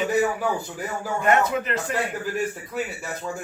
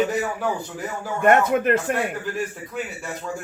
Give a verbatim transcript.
They don't know, so they don't know. That's how what they're saying. Effective it is to clean it. That's why they're